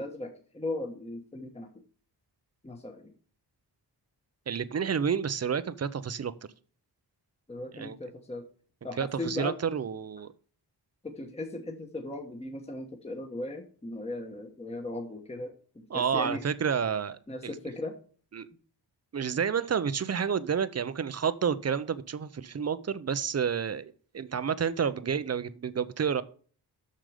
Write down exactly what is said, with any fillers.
الازرق حلو ولا الفيلم كان حلو؟ نصر يعني. الاتنين حلوين، بس الرواية كان فيها تفاصيل أكتر. الرواية كانت فيها يعني تفاصيل. كان طب فيها حسيت تفاصيل بقى، أكتر و كنت بتحس بحتة الرعب دي مثلا وانت بتقرا الرواية ان هي رواية رعب وكده، بتحس آه على يعني فكرة نفس ال... الفكرة؟ مش زي ما أنت بتشوف الحاجة قدامك، يعني ممكن الخضة والكلام ده بتشوفها في الفيلم أكتر، بس آه، أنت عامة أنت لو جاي لو لو بتقرا